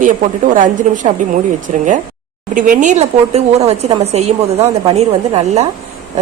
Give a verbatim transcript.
போட்டுட்டு ஒரு அஞ்சு நிமிஷம் அப்படி மூடி வச்சிருங்க. இப்படி வெந்நீர்ல போட்டு ஊற வச்சு நம்ம செய்யும் போதுதான் அந்த பன்னீர் வந்து நல்லா